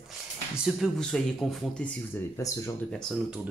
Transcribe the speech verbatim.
Il se peut que vous soyez confronté, si vous n'avez pas ce genre de personnes autour de